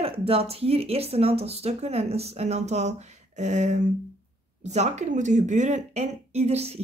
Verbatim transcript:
dat hier eerst een aantal stukken en een aantal uh, zaken moeten gebeuren in ieders